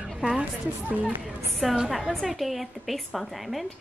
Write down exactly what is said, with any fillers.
Fast asleep. So that was our day at the baseball diamond.